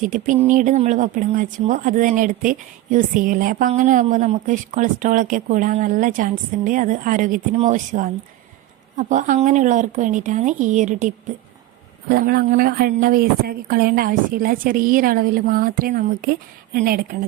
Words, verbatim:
വെച്ചിട്ട് പിന്നീട് നമ്മൾ പപ്പടം കാച്ചുമ്പോൾ അത് തന്നെ എടുത്ത് യൂസ് ചെയ്യൂലേ. അപ്പോൾ അങ്ങനെ ആകുമ്പോൾ നമുക്ക് കൊളസ്ട്രോളൊക്കെ കൂടാൻ നല്ല ചാൻസ് ഉണ്ട്, അത് ആരോഗ്യത്തിന് മോശമാണ്. അപ്പോൾ അങ്ങനെയുള്ളവർക്ക് വേണ്ടിയിട്ടാണ് ഈ ഒരു ടിപ്പ്. അപ്പോൾ നമ്മൾ അങ്ങനെ എണ്ണ വേസ്റ്റാക്കി കളയേണ്ട ആവശ്യമില്ല, ചെറിയൊരളവിൽ മാത്രമേ നമുക്ക് എണ്ണ എടുക്കേണ്ടത്.